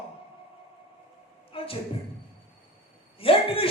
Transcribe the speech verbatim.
అని చెప్పాడు. ఏంటి